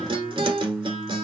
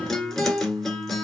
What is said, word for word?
(no speech)